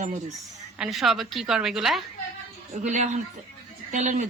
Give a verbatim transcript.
মরিচ। আর সব কি করবে এগুলা? এগুলো এখন তেলের মধ্যে